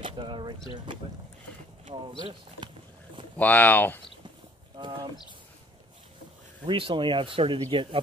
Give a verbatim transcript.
uh, right there. But all this. Wow. Um, recently, I've started to get